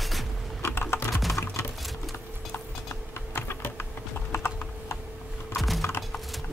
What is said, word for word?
(no speech)